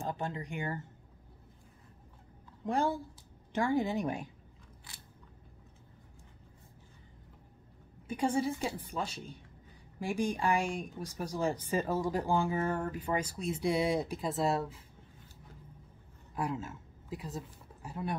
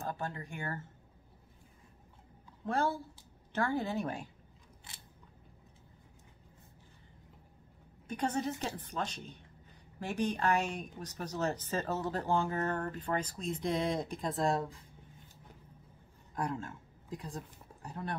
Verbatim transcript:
up under here. Well, darn it anyway. Because it is getting slushy. Maybe I was supposed to let it sit a little bit longer before I squeezed it because of, I don't know, because of, I don't know.